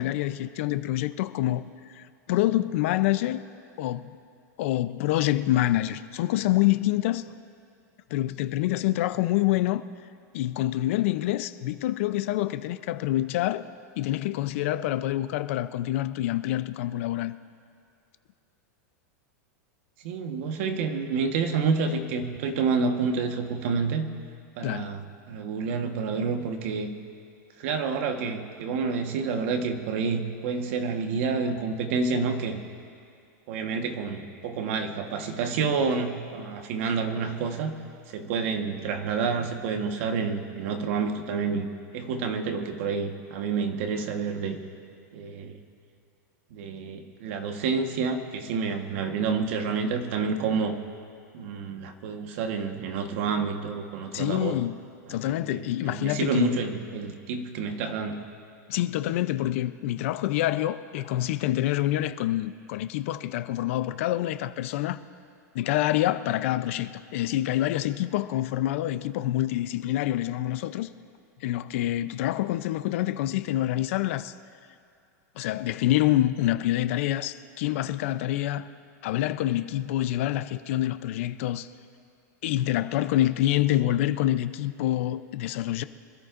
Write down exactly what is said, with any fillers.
el área de gestión de proyectos como Product Manager o, o Project Manager. Son cosas muy distintas, pero te permite hacer un trabajo muy bueno. Y con tu nivel de inglés, Víctor, creo que es algo que tenés que aprovechar y tenés que considerar para poder buscar, para continuar tu, y ampliar tu campo laboral. Sí, vos sabés que me interesa mucho, así que estoy tomando apuntes de eso justamente para, claro. para googlearlo, para verlo, porque claro, ahora que, que vos me lo decís, la verdad que por ahí pueden ser habilidades y competencias, ¿no? Que obviamente con un poco más de capacitación, afinando algunas cosas, se pueden trasladar, se pueden usar en, en otro ámbito también. Y es justamente lo que por ahí a mí me interesa ver de, de, de la docencia, que sí me, me ha brindado muchas herramientas, pero también cómo mmm, las puedo usar en, en otro ámbito, con otro sí, labor. Totalmente. Imagínate que... mucho el, el tip que me estás dando. Sí, totalmente, porque mi trabajo diario es, consiste en tener reuniones con, con equipos que están conformados por cada una de estas personas de cada área para cada proyecto. Es decir, que hay varios equipos conformados, equipos multidisciplinarios, le llamamos nosotros, en los que tu trabajo justamente consiste en organizar las, o sea, definir un, una prioridad de tareas, quién va a hacer cada tarea, hablar con el equipo, llevar la gestión de los proyectos, interactuar con el cliente, volver con el equipo, desarrollar